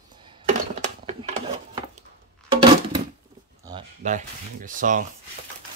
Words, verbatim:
Đấy, đây những cái son